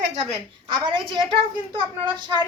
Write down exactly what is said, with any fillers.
হয়ে যাবেন। আবার এই যে এটাও কিন্তু আপনারা শাড়ি